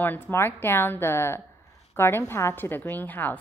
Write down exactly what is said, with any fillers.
Mark down the garden path to the greenhouse.